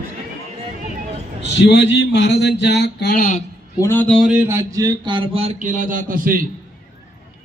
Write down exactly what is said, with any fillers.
शिवाजी महाराजांच्या काळात कोणाद्वारे राज्य कारभार केला जात असे?